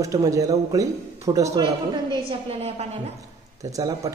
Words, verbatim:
गोष्ट म्हणजे याला उकळी फुटस्तोवर आपण फुटून द्यायची आपल्याला या पाण्याला. तर चला